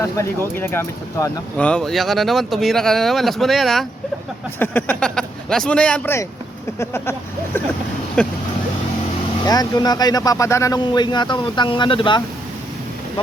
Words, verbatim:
Tapos maligo, ginagamit sa to, ano? Oh, yan ka na naman, tumira ka na naman. Last mo na yan, ha? Last mo na yan, pre. Yan, kung na kayo napapadana ng way nga to, puntang ano, di ba?